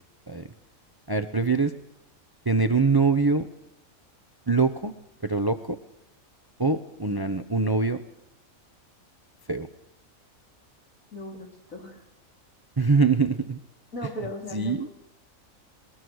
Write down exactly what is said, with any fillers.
A ver, a ver, ¿prefieres tener un novio loco, pero loco, o una- un novio feo? No, loquito. No, pero, o sea, loco. ¿Sí?